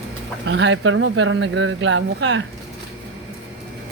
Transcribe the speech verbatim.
Ang hyper mo pero nagrereklamo ka.